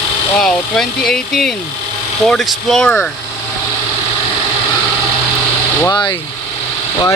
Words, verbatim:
Wow, twenty eighteen Ford Explorer. Why? Why?